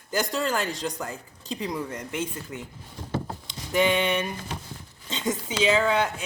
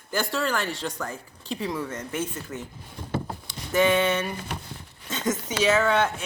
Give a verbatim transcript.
Their storyline is just like, keep it moving, basically. Then Sierra